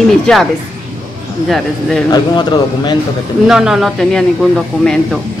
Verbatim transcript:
Y mis llaves. llaves del... ¿Algún otro documento que tenía? No, no, no tenía ningún documento.